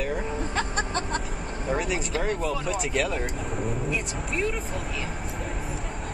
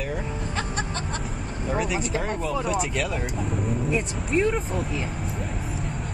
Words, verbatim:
There. Everything's oh, very well put together. It's beautiful here.